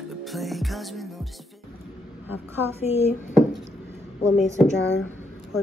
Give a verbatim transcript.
Have coffee, little mason jar.